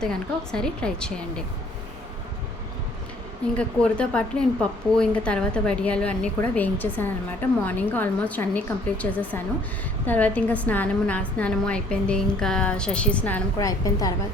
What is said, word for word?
కనుక ఒకసారి ట్రై చేయండి. ఇంకా కూరతో పాటు నేను పప్పు ఇంకా తర్వాత వడియాలు అన్నీ కూడా వేయించేసాను అనమాట. మార్నింగ్ ఆల్మోస్ట్ అన్నీ కంప్లీట్ చేసేసాను. తర్వాత ఇంకా స్నానము నా స్నానము అయిపోయింది, ఇంకా శశి స్నానం కూడా అయిపోయిన తర్వాత